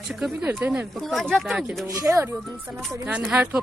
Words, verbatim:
Çıkabilir, dene bakalım. Belki de olur. Şey arıyordum sana söyleyeyim. Yani her top